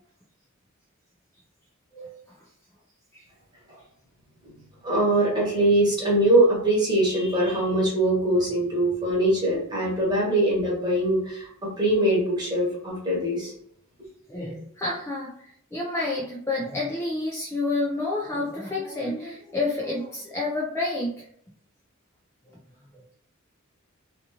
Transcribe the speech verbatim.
Or at least a new appreciation for how much work goes into furniture. I'll probably end up buying a pre made bookshelf after this. Haha, you might, but at least you will know how to fix it if it's ever break.